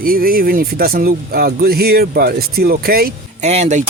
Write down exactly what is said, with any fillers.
even if it doesn't look uh, good here, but it's still okay. And I